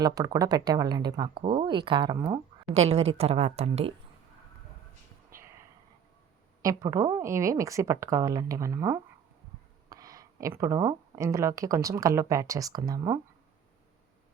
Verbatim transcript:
అప్పుడు కూడా పెట్టేవాళ్ళండి మాకు ఈ కారము, డెలివరీ తర్వాత అండి. ఇప్పుడు ఇవి మిక్సీ పట్టుకోవాలండి మనము. ఇప్పుడు ఇందులోకి కొంచెం కల్లుప్పు యాడ్ చేసుకుందాము.